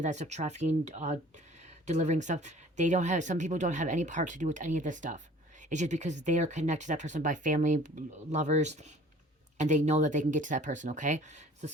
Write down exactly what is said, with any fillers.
that stuff, trafficking, uh, delivering stuff. They don't have, some people don't have any part to do with any of this stuff. It's just because they are connected to that person by family, lovers, and they know that they can get to that person, okay? So